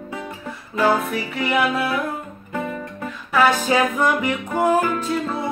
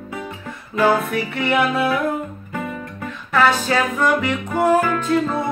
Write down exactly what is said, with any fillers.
Não se cria não, a Chevambi continua.